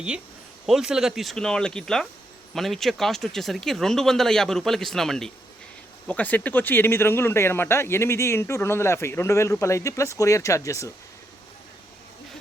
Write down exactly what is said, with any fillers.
హోల్సేల్గా తీసుకున్న వాళ్ళకి ఇట్లా మనం ఇచ్చే కాస్ట్ వచ్చేసరికి రెండు వందల యాభై రూపాయలకి ఇస్తున్నామండి. ఒక సెట్కి వచ్చి ఎనిమిది రంగులు ఉంటాయి అనమాట. ఎనిమిది ఇంటూ రెండు వందల యాభై రెండు వేల రూపాయలు అయింది ప్లస్ కొరియర్ ఛార్జెస్.